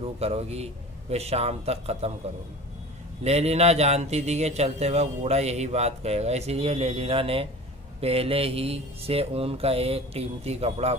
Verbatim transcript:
शुरू करोगी वे शाम तक ख़त्म करोगी। लेलिना जानती थी कि चलते वक्त बूढ़ा यही बात कहेगा, इसीलिए लेलिना ने पहले ही से ऊन का एक कीमती कपड़ा